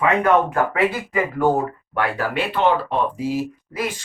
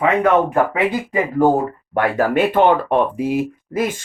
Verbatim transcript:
find out the predicted load by the method of the least